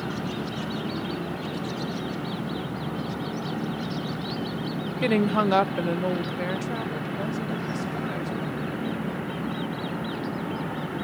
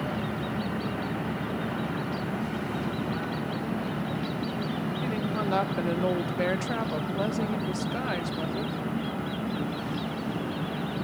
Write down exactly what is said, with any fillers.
Getting hung up in an old bear trap, recognizing the sky is